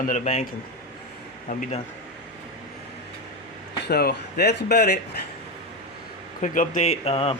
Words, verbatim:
under the bank and I'll be done. So that's about it. Quick update. Um,